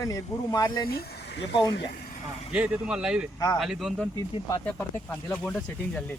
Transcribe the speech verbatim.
गुरु मारल्याने हे पाहून घ्या जे ते तुम्हाला लाईव्ह आहे. खाली दोन दोन तीन तीन पात्या प्रत्येक खांदीला बोंड सेटिंग झाले.